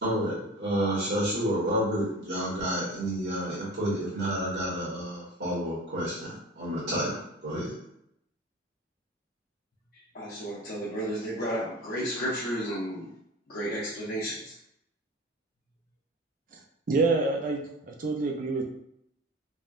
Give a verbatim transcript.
All right. Uh, Shashua, Robert, y'all got any uh input? If not, I got a uh follow up question on the title. Go ahead. I just want to tell the brothers they brought out great scriptures and great explanations. Yeah, I I totally agree with